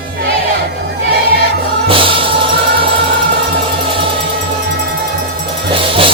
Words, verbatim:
(no speech)